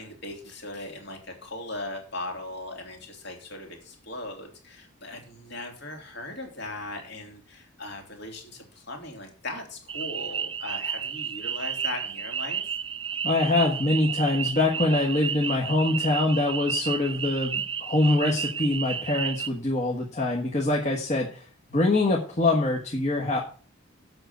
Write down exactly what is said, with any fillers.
the baking soda in like a cola bottle and it just like sort of explodes. But I've never heard of that in uh, relation to plumbing. Like, that's cool. Uh, have you utilized that in your life? I have many times. Back when I lived in my hometown, that was sort of the home recipe my parents would do all the time. Because like I said, bringing a plumber to your house